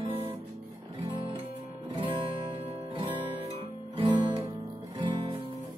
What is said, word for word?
(no speech)